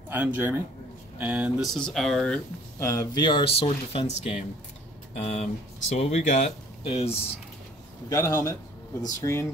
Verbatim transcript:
I'm Jeremy, and this is our uh, V R sword defense game. Um, so what we got is we've got a helmet with a screen